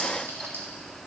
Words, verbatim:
(no speech)